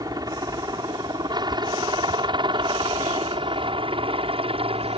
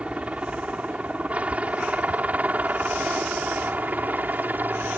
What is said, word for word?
(no speech)